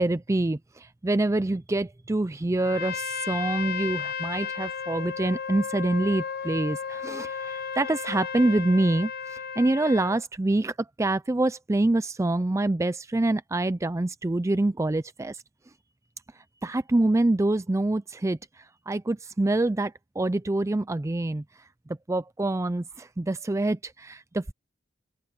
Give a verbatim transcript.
therapy. Whenever you get to hear a song you might have forgotten and suddenly it plays. That has happened with me. And you know, last week a cafe was playing a song my best friend and I danced to during college fest. That moment those notes hit, I could smell that auditorium again. The popcorns, the sweat, the